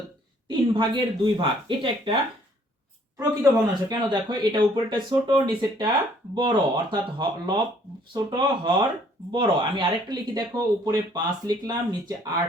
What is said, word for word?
তিন ভাগের দুই ভাগ, এটা একটা প্রকৃত ভগ্নাংশ। কেন দেখো, এটা উপরেরটা ছোট নিচেরটা বড়, অর্থাৎ লব ছোট হর বড়। আমি আরেকটা লিখি, দেখো উপরে পাঁচ লিখলাম নিচে আট